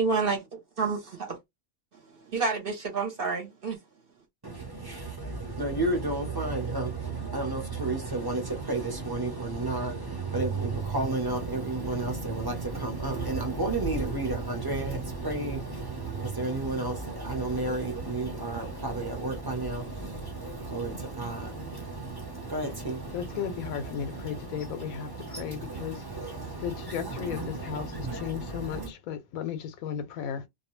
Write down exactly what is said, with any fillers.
Anyone like um, you got it, Bishop. I'm sorry. No, you're doing fine. Um, I don't know if Teresa wanted to pray this morning or not, but if we were calling out everyone else that would like to come up. And I'm going to need a reader. Andrea has prayed. Is there anyone else? I know Mary, you are probably at work by now. Glory to God. Go ahead, T. It's going to be hard for me to pray today, but we have to pray because the trajectory of this house has changed so much. But let me just go into prayer.